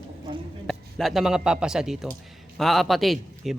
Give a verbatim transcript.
Lahat ng mga papasa dito. Mga kapatid,